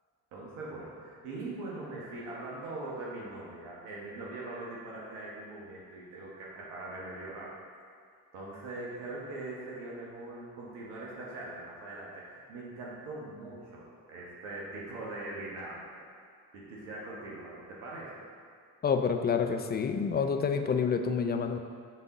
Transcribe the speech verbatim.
Entonces, bueno, y bueno, que sí, hablando de mi novia, eh, yo había hablado de ir para acá en junio y tengo que prepararme medio rápido. Entonces, creo que sería mejor continuar esta charla más adelante. Me encantó mucho este tipo de dinámica y quisiera continuarlo, ¿te parece? Oh, pero claro que sí. Cuando tú estés disponible, tú me llamas.